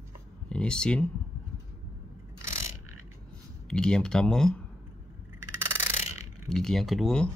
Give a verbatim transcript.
Ini sin. Gigi yang pertama, gigi yang kedua,